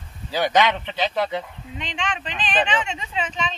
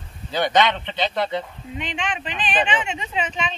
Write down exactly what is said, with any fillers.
दारू कॅक दाखव नाही दारू पण नाही दुसऱ्या